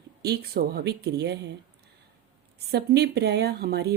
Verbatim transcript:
एक स्वाभाविक क्रिया है। सपने प्रायः हमारी